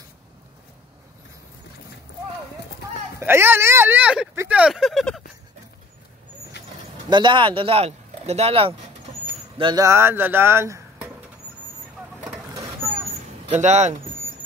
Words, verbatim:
Ayan, ayan, ayan! Victor! Dandahan, dandahan. Dandahan lang. Dandahan, dandahan. Dandahan.